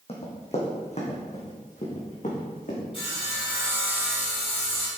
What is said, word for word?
(no speech)